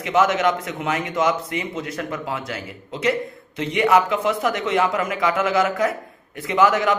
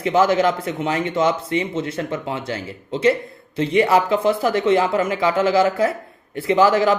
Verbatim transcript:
इसके बाद अगर आप इसे घुमाएंगे तो आप सेम पोजीशन पर पहुंच जाएंगे। ओके, तो ये आपका फर्स्ट था। देखो यहाँ पर हमने कांटा लगा रखा है। इसके बाद अगर आप